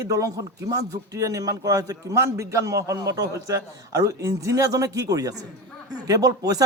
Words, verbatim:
এই দলংখন কিমান যুক্তিৰে নিৰ্মাণ কৰা হৈছে, কিমান বিজ্ঞানসন্মত হৈছে আৰু ইঞ্জিনিয়াৰজনে কি কৰি আছে, কেৱল পইচা